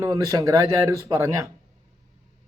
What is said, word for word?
എന്ന് ശങ്കരാചാര്യർ പറഞ്ഞ